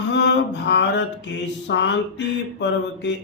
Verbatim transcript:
महाभारत के शांति पर्व के